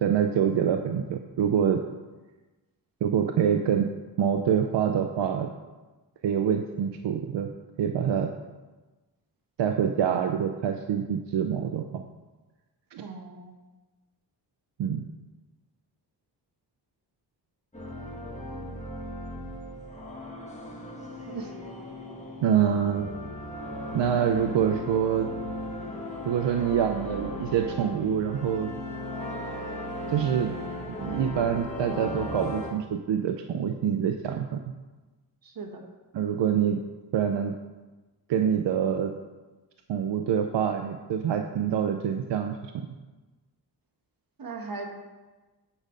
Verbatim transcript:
在那纠结了很久。如果如果可以跟猫对话的话，可以问清楚的，可以把它带回家。如果它是一只猫的话，哦，嗯，那那如果说如果说你养了一些宠物，然后就是一般大家都搞不清楚自己的宠物心里的想法。是的，那如果你突然能跟你的宠物对话，你最怕听到的真相是什么？那还